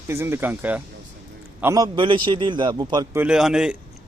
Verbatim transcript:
bizimdi kanka ya. Ama böyle şey değildi ha. Bu park böyle hani